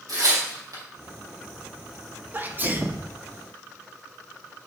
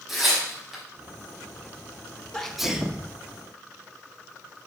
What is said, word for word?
(no speech)